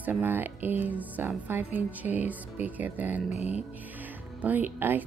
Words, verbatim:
customer is um, five inches bigger than me, but I